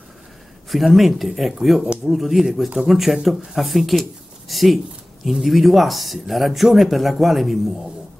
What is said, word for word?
Finalmente, ecco, io ho voluto dire questo concetto affinché si individuasse la ragione per la quale mi muovo